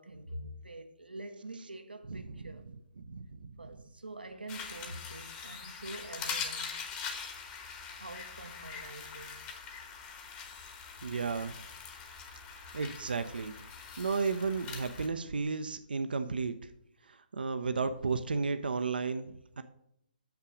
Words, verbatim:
thinking, wait, let me take a picture first so I can post it and show everyone how fun my life is. Yeah, exactly. Now, even happiness feels incomplete uh, without posting it online.